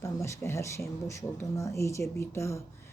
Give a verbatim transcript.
başka her şeyin boş olduğuna, iyice bir daha